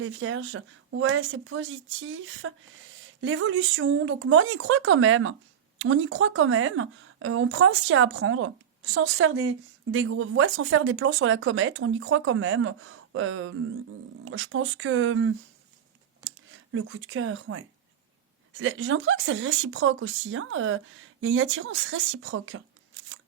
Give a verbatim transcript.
Les vierges, ouais, c'est positif. L'évolution, donc bon, on y croit quand même. On y croit quand même. Euh, on prend ce qu'il y a à prendre, sans se faire des, des gros, ouais, sans faire des plans sur la comète. On y croit quand même. Euh, je pense que le coup de cœur, ouais. J'ai l'impression que c'est réciproque aussi. Hein. Euh, il y a une attirance réciproque.